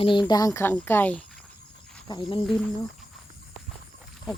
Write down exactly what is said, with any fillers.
อันนี้ด่างขังไก่ไก่มันบินเนาะไก่